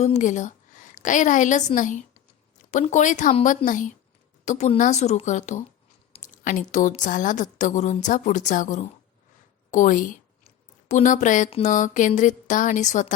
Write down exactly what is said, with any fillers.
होऊन गेलं, काही राहिलंच नाही. पण कोळी थांबत नाही, तो पुन्हा सुरू करतो. आणि तोच झाला दत्तगुरूंचा पुढचा गुरु. कोळी पुन्हा प्रयत्न, केंद्रितता आणि स्वतः